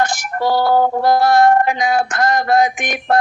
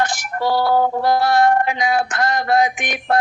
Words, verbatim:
को वा न भवति